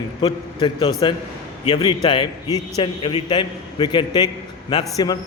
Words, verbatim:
put ten thousand every time, each and every time we can take maximum